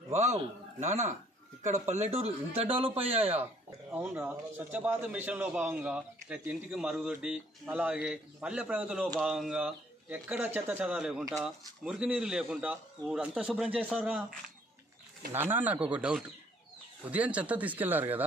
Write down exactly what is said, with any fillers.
Wow నానా, ఇక్కడ పల్లెటూరు ఇంత డెవలప్ అయ్యాయా? అవునరా, స్వచ్ఛ భారత్ మిషన్లో భాగంగా ప్రతి ఇంటికి మరుగుదొడ్డి, అలాగే పల్లె ప్రగతిలో భాగంగా ఎక్కడ చెత్త చెత్త లేకుండా, మురికినీరు లేకుండా ఊరంతా శుభ్రం చేస్తారా? నానా, నాకు ఒక డౌట్. ఉదయం చెత్త తీసుకెళ్లారు కదా,